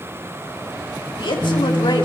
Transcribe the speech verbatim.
It's not right.